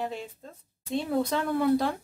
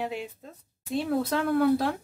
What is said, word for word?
de estos. Sí, me gustaron un montón.